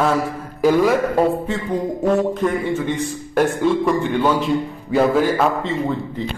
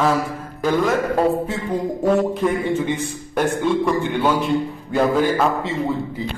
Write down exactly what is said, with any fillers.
And a lot of people who came into this, who came to the launching, we are very happy with the